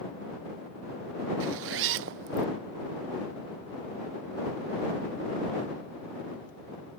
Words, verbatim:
(no speech)